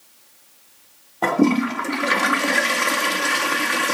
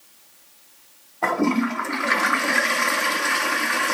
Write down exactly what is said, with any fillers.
(no speech)